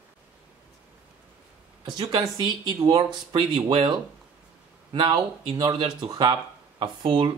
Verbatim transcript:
As you can see, it works pretty well. Now, in order to have a full